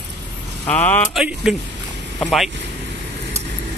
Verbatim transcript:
À, ấy đừng tầm bậy.